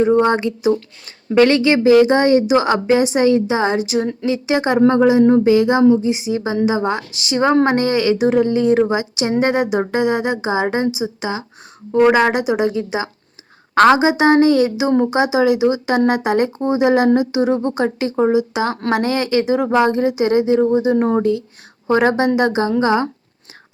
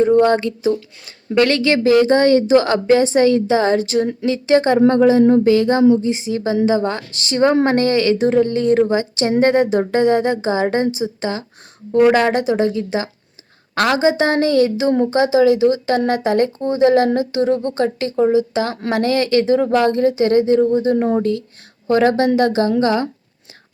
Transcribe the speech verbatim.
ಶುರುವಾಗಿತ್ತು. ಬೆಳಿಗ್ಗೆ ಬೇಗ ಎದ್ದು ಅಭ್ಯಾಸ ಇದ್ದ ಅರ್ಜುನ್ ನಿತ್ಯ ಕರ್ಮಗಳನ್ನು ಬೇಗ ಮುಗಿಸಿ ಬಂದವ. ಶಿವಂ ಮನೆಯ ಎದುರಲ್ಲಿ ಇರುವ ಚೆಂದದ ದೊಡ್ಡದಾದ ಗಾರ್ಡನ್ ಸುತ್ತ ಓಡಾಡತೊಡಗಿದ್ದ. ಆಗ ತಾನೇ ಎದ್ದು ಮುಖ ತೊಳೆದು ತನ್ನ ತಲೆ ಕೂದಲನ್ನು ತುರುಬು ಕಟ್ಟಿಕೊಳ್ಳುತ್ತಾ ಮನೆಯ ಎದುರು ಬಾಗಿಲು ತೆರೆದಿರುವುದು ನೋಡಿ ಹೊರಬಂದ ಗಂಗಾ